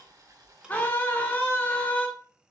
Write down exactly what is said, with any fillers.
(no speech)